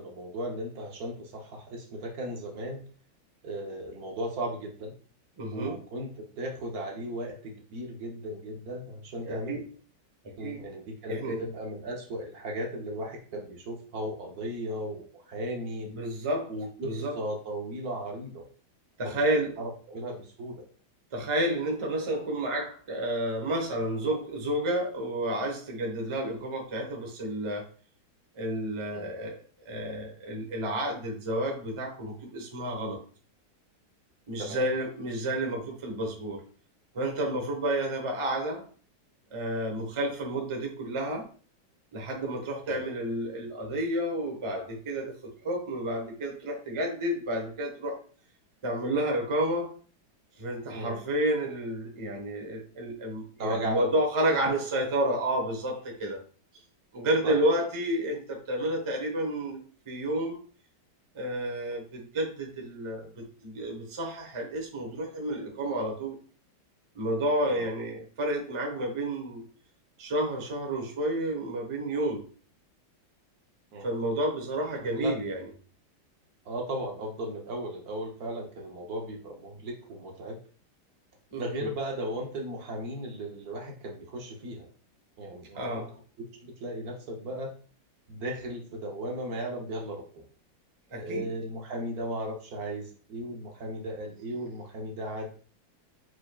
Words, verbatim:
موضوع إن أنت عشان تصحح اسم ده كان زمان آه، الموضوع صعب جدا، مهم. وكنت بتاخد عليه وقت كبير جدا جدا عشان تعمل. أكيد أكيد يعني دي كانت إحنا بتبقى من أسوأ الحاجات اللي الواحد كان بيشوفها، وقضية ومحامي بالظبط بالظبط وقصة طويلة عريضة، ما كنتش تخيل بتعرف تعملها بسهولة. تخيل إن أنت مثلا يكون معاك آه، مثلا زوج زوجة وعايز تجدد لها الإقامة بتاعتها، بس ال ال آه، ال- العقد الزواج بتاعكم مكتوب اسمها غلط، مش تمام زي مش زي اللي مكتوب في الباسبور. فأنت المفروض بقى هنا بقى قاعدة آه، مخالفة المدة دي كلها لحد ما تروح تعمل ال- القضية، وبعد كده تاخد حكم، وبعد كده تروح تجدد، بعد كده تروح تعمل لها إقامة. فأنت مم. حرفيا ال... يعني ال... ال... ده يعني وجع قلب. الموضوع خرج عن السيطرة. اه بالظبط كده. غير صح دلوقتي انت بتعملها تقريبا في يوم. آه بتجدد ال... بت... بتصحح الاسم وتروح تعمل الإقامة على طول. الموضوع اه يعني فرقت معاك ما بين شهر شهر وشوية، ما بين يوم. مم. فالموضوع بصراحة جميل لا يعني. اه طبعا افضل من الاول. الاول فعلا كان الموضوع بيبقى مهلك ومتعب، ده غير مهم. بقى دوامة المحامين اللي الواحد كان بيخش فيها. يعني انت كنت اه بتخش بتلاقي نفسك بقى داخل في دوامة ما يعلم بها الا ربنا. آه، أكيد المحامي ده ما اعرفش عايز ايه، والمحامي ده قال ايه، والمحامي ده عاد.